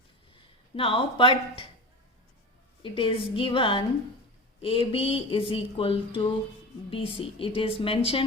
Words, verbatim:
Now, but it is given A B is equal to B C. It is mentioned